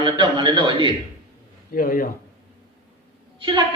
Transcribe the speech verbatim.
Meledak, meledak je. Ya, ya. Silakan.